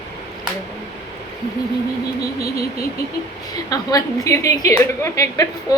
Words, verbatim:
আমার দিদিকে এরকম একটা